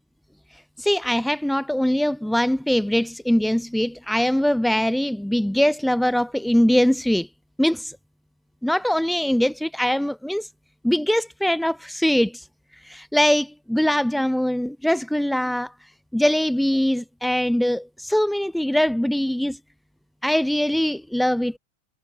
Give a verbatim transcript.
See, I have not only a one favorite Indian sweet. I am a very biggest lover of Indian sweet. Means not only Indian sweet. I am means biggest fan of sweets like gulab jamun, rasgulla, jalebis, and uh, so many things. Rabdis. I really love it.